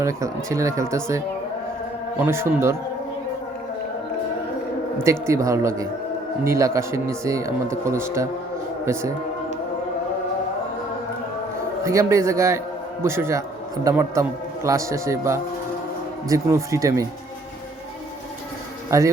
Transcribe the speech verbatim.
ছেলেরা খেলতেছে, অনেক সুন্দর, দেখতেই ভালো লাগে। নীল আকাশের নিচে আমাদের কলেজটা হয়েছে। আগে আমরা এই জায়গায় বসে বসে আড্ডা মারতাম ক্লাস শেষে বা যে কোনো ফ্রি টাইমে। আর